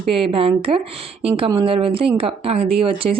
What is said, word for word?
SBI bank. ఇంకా ముందర వెళ్తే ఇంకా అది వచ్చేసి